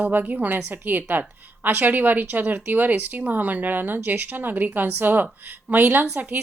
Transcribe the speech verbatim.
सहभागी होण्यासाठी येतात। आषाढी वारीच्या धर्तीवर एस टी महामंडळानं ज्येष्ठ नागरिकांसह महिलांसाठी